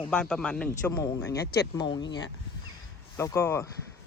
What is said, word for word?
บ้านประมาณหนึ่งชั่วโมงอย่างเงี้ยเจ็ดโมงอย่างเงี้ยแล้วก็